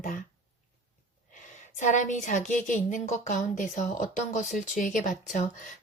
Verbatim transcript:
사람이 자기에게 있는 것 가운데서 어떤 것을 주에게 바쳐